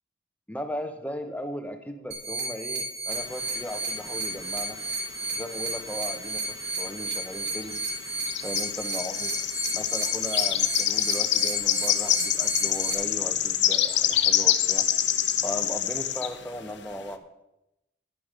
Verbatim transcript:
ما بقاش زي الاول اكيد، بس هم ايه، انا اخويا الكبير على طول بيحاول يجمعنا. زي ما بقول لك، هو قاعدين اخوات الصغيرين شغالين فيلم، فاهم انت، بنقعد مثلا اخونا مستنيين دلوقتي جاي من بره هجيب اكل وهو جاي، وهجيب حاجه حلوه وبتاع، فمقضيين السهره سوا النهارده مع بعض.